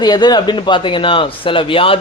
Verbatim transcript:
எது அப்படின்னு பாத்தீங்கன்னா சில வியாதி